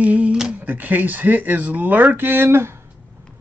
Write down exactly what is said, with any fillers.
The case hit is lurking.